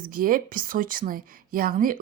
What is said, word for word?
Bizga pisochnay, ya'ni